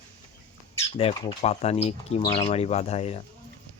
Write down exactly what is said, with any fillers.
দেখো পাতা নিয়ে কি মারামারি বাঁধা এরা।